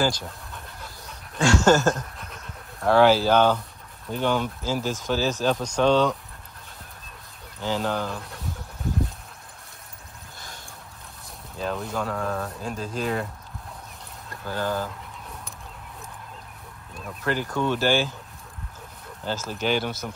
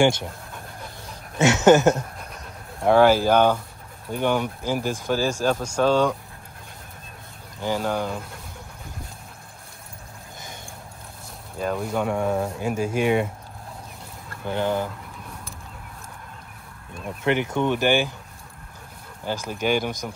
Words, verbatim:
Attention. All right, y'all. We're going to end this for this episode. And, um, yeah, we're going to uh, end it here. But, uh, you know, pretty cool day. Actually gave them some